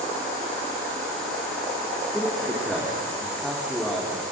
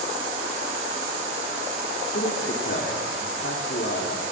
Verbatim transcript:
Sukcesas atuais.